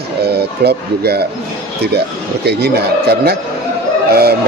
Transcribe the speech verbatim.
uh, klub juga tidak berkeinginan karena uh,